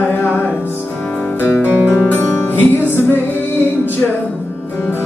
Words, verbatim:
eyes. He is an angel